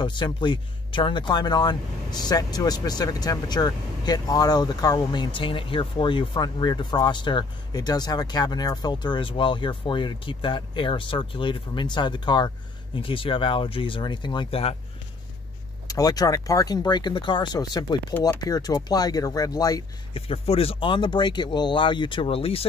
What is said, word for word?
So simply turn the climate on, set to a specific temperature, hit auto. The car will maintain it here for you, front and rear defroster. It does have a cabin air filter as well here for you to keep that air circulated from inside the car in case you have allergies or anything like that. Electronic parking brake in the car, so simply pull up here to apply, get a red light. If your foot is on the brake, it will allow you to release it.